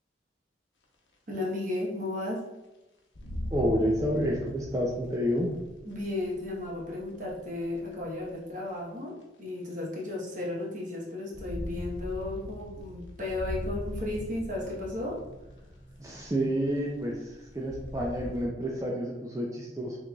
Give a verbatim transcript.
Hola Miguel, ¿cómo vas? Hola Isabel, ¿cómo estás? ¿Cómo te ha ido? Bien, te llamaba para preguntarte, acabo de llegar del trabajo y tú sabes que yo cero noticias, pero estoy viendo como un pedo ahí con un frisbee, ¿sabes qué pasó? Sí, pues es que en España algún empresario se puso de chistoso.